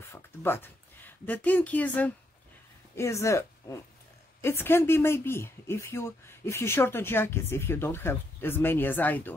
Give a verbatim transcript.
perfect. But the thing is, uh, is uh, it can be maybe if you if you short on jackets, if you don't have as many as I do.